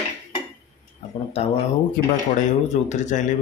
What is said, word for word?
ଆପଣ ତାवा हो कि कड़ाई हो जो चाहिए